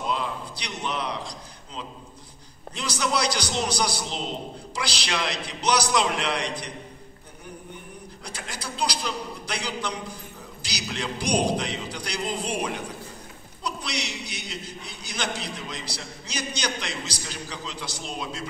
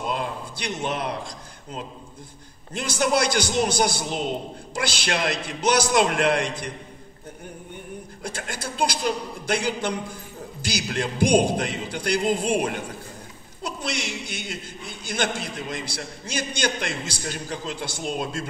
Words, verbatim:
в делах. Вот. Не воздавайте злом за зло, прощайте, благословляйте. Это, это то, что дает нам Библия, Бог дает, это Его воля такая. Вот мы и, и, и, и напитываемся. Нет-нет, и выскажем какое-то слово библейское.